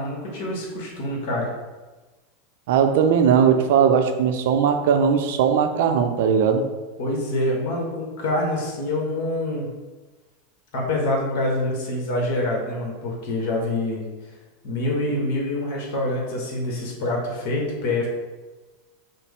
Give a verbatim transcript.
Nunca tive esse costume, cara. Ah, eu também não, eu te falo, eu gosto de comer só o macarrão e só o macarrão, tá ligado? Pois é, mano, com carne assim eu não. Apesar do brasileiro ser exagerado, né, mano? Porque já vi mil e, mil e um restaurantes assim desses pratos feitos,